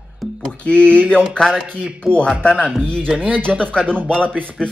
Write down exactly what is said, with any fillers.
Porque ele é um cara que, porra, tá na mídia, nem adianta ficar dando bola pra esse pessoal.